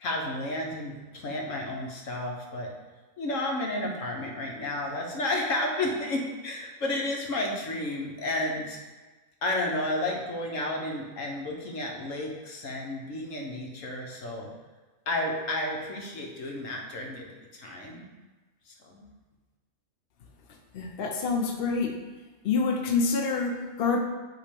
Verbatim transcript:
have land and plant my own stuff, but you know, I'm in an apartment right now. That's not happening, but it is my dream. And I don't know, I like going out and, and looking at lakes and being in nature. So I, I appreciate doing that during the daytime. So that sounds great. You would consider gardening